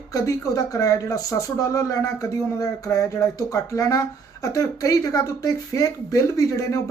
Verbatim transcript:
कदी ਉਹਦਾ ਕਿਰਾਇਆ ਜਿਹੜਾ ਸੱਤ ਸੌ ਡਾਲਰ ਲੈਣਾ, ਕਦੀ ਉਹਨਾਂ ਦਾ ਕਿਰਾਇਆ ਜਿਹੜਾ ਇਸ ਤੋਂ ਕੱਟ ਲੈਣਾ ਅਤੇ ਕਈ ਜਗ੍ਹਾ ਦੇ ਉੱਤੇ ਫੇਕ ਬਿੱਲ ਵੀ ਜਿਹੜੇ ਨੇ